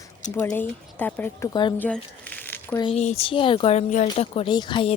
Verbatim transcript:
বলেই তারপর একটু গরম জল করে নিয়েছি, আর গরম জলটা করেই খাইয়ে